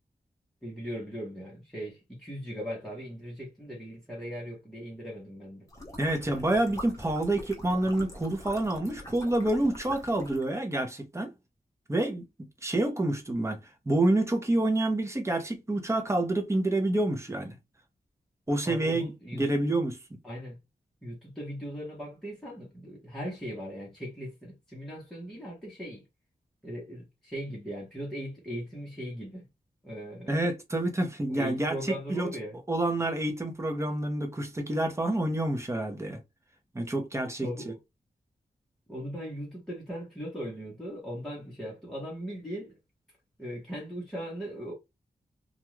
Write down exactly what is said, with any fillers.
Bil- Biliyorum biliyorum yani. Şey iki yüz gigabayt abi indirecektim de bilgisayarda yer yok diye indiremedim ben de. Evet ya, bayağı bildiğin pahalı ekipmanlarını, kolu falan almış. Kolla böyle uçağa kaldırıyor ya gerçekten. Ve şey okumuştum ben. Bu oyunu çok iyi oynayan birisi gerçek bir uçağı kaldırıp indirebiliyormuş yani. O Abi seviyeye onun Yu- gelebiliyormuşsun. aynen. YouTube'da videolarına baktıysan her şey var yani checklist simülasyon değil artık şey e, şey gibi yani pilot eğit eğitim şeyi gibi. Ee, Evet, tabii tabii. bu Yani eğitim gerçek programları pilot olur ya. olanlar eğitim programlarında kurstakiler falan oynuyormuş herhalde. Yani çok gerçekçi. O, onu ben YouTube'da bir tane pilot oynuyordu. Ondan bir şey yaptım. Adam bildiğin e, kendi uçağını